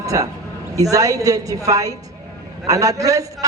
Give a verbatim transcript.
is identified and addressed